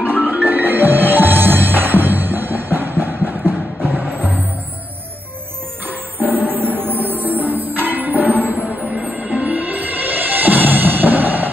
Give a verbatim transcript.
(no speech)